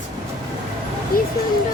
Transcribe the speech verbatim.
কি সুন্দর।